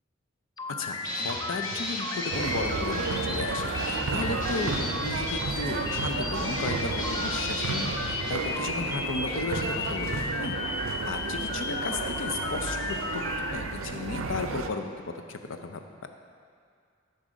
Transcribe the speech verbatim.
আচ্ছা, হঠাৎ যদি বিপদে কোনো বড় পরিবর্তন চলে আসে, তাহলে একটু নিজেকে একটু শান্ত করুন। কয়েকবার গভীর নিঃশ্বাস নিন। তারপর কিছুক্ষণ হাঁটুন বা পরিবারের সাথে কথা বলুন। হুম? আর চিকিৎসকের কাছ থেকে স্পষ্ট তথ্যটা জেনে তারপরে পরবর্তী পদক্ষেপের কথা ভাবতে পারেন।